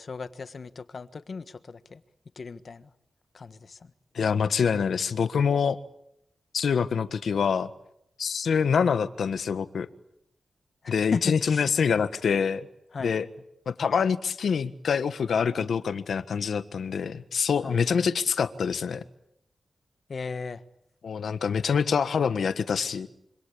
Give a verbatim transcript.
正月休みとかの時にちょっとだけ行けるみたいな感じでしたね。いや、間違いないです。僕も中学の時は週ななだったんですよ、僕。で、一日も休みがなくて、はい。で、まあ、たまに月に一回オフがあるかどうかみたいな感じだったんで、そう、めちゃめちゃあ、きつかったですね。えもうなんかめちゃめちゃ肌も焼けたし、